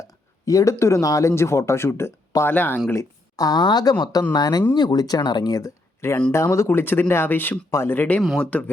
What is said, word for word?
എടുത്തൊരു നാലഞ്ച് ഫോട്ടോഷൂട്ട് പല ആംഗിളിൽ. ആകെ മൊത്തം നനഞ്ഞു കുളിച്ചാണ് ഇറങ്ങിയത്. രണ്ടാമത് കുളിച്ചതിൻ്റെ ആവേശം പലരുടെയും മുഖത്ത്